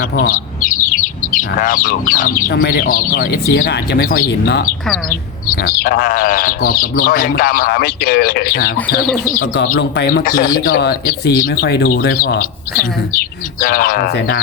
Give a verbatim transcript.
ครับพ่อครับลูกครับถ้าไม่ได้ออกก็เอสซีก็อาจจะไม่ค่อยเห็นเนาะค่ะครับประกอบกับลงไปก็ยังตามหาไม่เจอเลยครับประกอบลงไปเมื่อกี้ก็เอฟซีไม่ค่อยดูด้วยพ่อเสียดาย